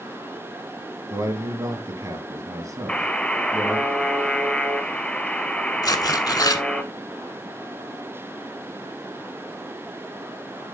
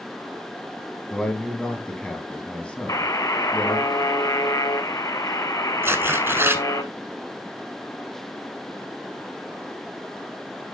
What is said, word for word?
though I knew not the captive my son, yet I